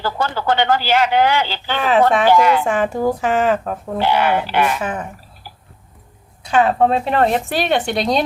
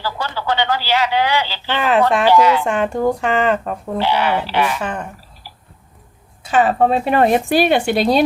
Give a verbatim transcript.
ทุกคนทุกคนได้น้องพี่ยาเด้อเอฟซีทุกคนสาธุสาธุค่ะขอบคุณค่ะสวัสดีค่ะค่ะพ่อแม่พี่น้องเอฟซีกับสิได้ยิน